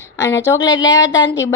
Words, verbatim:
અને ચોકલેટ લાવ્યા હતા ને